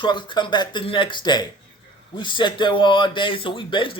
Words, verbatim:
trucks come back the next day. We sat there all day, so we basically